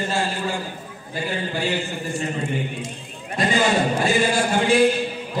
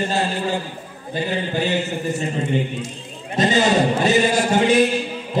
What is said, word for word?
దగ్గర పర్యవేక్షణ చేసినటువంటి వ్యక్తి. ధన్యవాదాలు. అదేవిధంగా కమిటీ